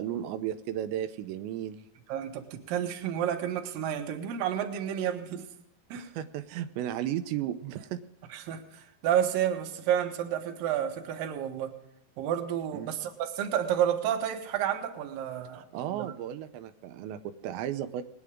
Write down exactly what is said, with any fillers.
لون ابيض كده دافي جميل. انت انت بتتكلم ولا كأنك صنايعي، انت بتجيب المعلومات دي منين يا ابني؟ من على اليوتيوب. لا بس هي بس فعلا تصدق فكرة فكرة حلوة والله. وبرضو بس بس انت انت جربتها طيب في حاجة عندك ولا اه ولا بقول لك انا ك- انا كنت عايز اغير